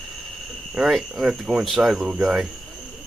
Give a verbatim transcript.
Alright, I'm going to have to go inside, little guy.